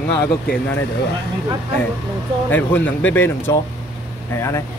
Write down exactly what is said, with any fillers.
啊，还佫煎安尼就好啊。哎，哎，分两要买两组，哎安尼。